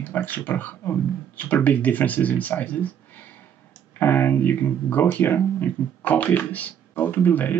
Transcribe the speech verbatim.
like super super big differences in sizes. And you can go here, you can copy this, go to build edit,